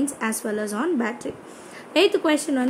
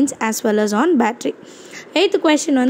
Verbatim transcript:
as well as on battery. Eighth question